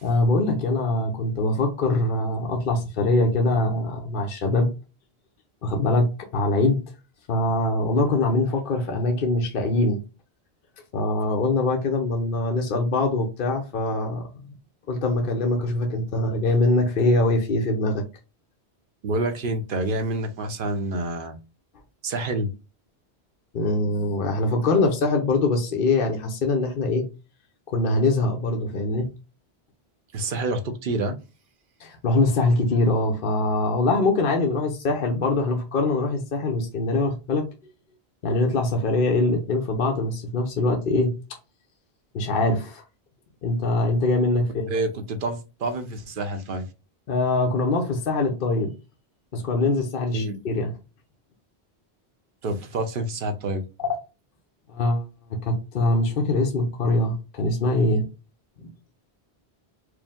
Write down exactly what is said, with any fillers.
أه بقول لك أنا كنت بفكر آه، أطلع سفرية كده مع الشباب، واخد بالك على العيد. فوالله كنا عاملين نفكر في أماكن مش لاقيين، فقلنا بقى كده أما نسأل بعض وبتاع. فقلت أما أكلمك أشوفك أنت جاي منك في إيه أو إيه في إيه في دماغك. بقول لك ايه، انت جاي منك مثلا آه، ساحل. مم، إحنا فكرنا في ساحل برضو، بس إيه يعني حسينا إن إحنا إيه كنا هنزهق برضو، فاهمني. الساحل رحته كتير ها؟ رحنا الساحل كتير اه ف والله ممكن عادي نروح الساحل برضو. احنا فكرنا نروح الساحل واسكندرية، واخد بالك يعني نطلع سفرية ايه الاتنين في بعض، بس في نفس الوقت ايه مش عارف. انت انت جاي منك فين؟ إيه كنت بتقف بتقف فين في الساحل طيب؟ آه كنا بنقعد في الساحل الطيب، بس كنا بننزل الساحل مم. الشرير يعني. طب بتقعد فين في الساحل طيب؟ آه كانت آه، مش فاكر اسم القرية، كان اسمها ايه.